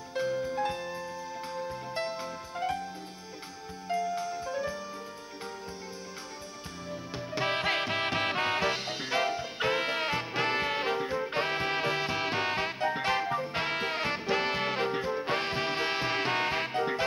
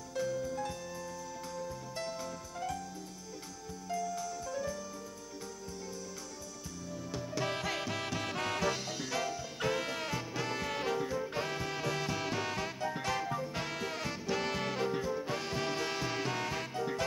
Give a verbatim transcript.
(no speech)